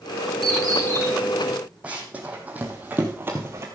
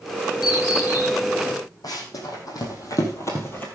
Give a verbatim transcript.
(no speech)